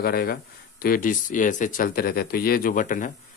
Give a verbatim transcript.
करेगा तो ये डिस ये ऐसे चलते रहते हैं। तो ये जो बटन है